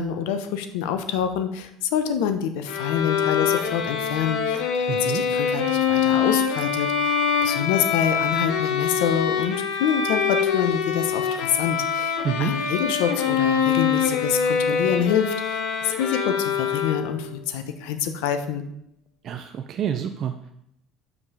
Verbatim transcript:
oder Früchten auftauchen, sollte man die befallenen Teile sofort entfernen, damit sich die Krankheit nicht weiter ausbreitet. Besonders bei anhaltender Nässe und kühlen Temperaturen geht das oft rasant. Mhm. Ein Regenschutz oder regelmäßiges Kontrollieren hilft, das Risiko zu verringern und frühzeitig einzugreifen. Ach, okay, super.